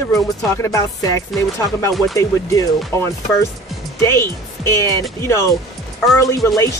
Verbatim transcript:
the room was talking about sex, and they were talking about what they would do on first dates and, you know, early relationship